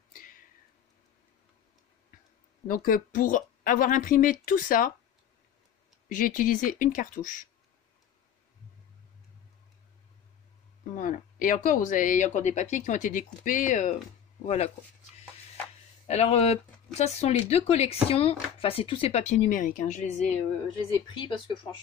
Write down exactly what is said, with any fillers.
Donc euh, pour avoir imprimé tout ça, j'ai utilisé une cartouche. Voilà. Et encore, vous avez il y a encore des papiers qui ont été découpés. Euh, voilà quoi. Alors, euh, ça, ce sont les deux collections. Enfin, c'est tous ces papiers numériques. Hein. Je les ai, euh, je les ai pris parce que franchement,